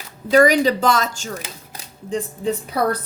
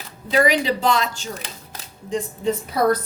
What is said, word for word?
they're in debauchery. This this person.